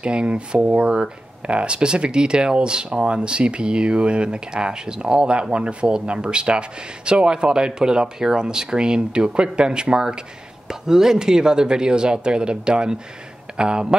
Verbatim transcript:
Looking for uh, specific details on the C P U and the caches and all that wonderful number stuff. So I thought I'd put it up here on the screen, do a quick benchmark. Plenty of other videos out there that have done uh, much